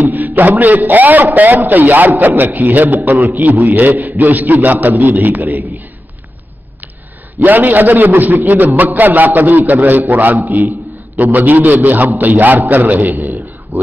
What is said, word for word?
तो हमने एक और कौम तैयार कर रखी है, मुकर्रर की हुई है, जो इसकी नाकदरी नहीं करेगी। यानी अगर ये मुशरिकीन मक्का नाकदरी कर रहे कुरान की, तो मदीने में हम तैयार कर रहे हैं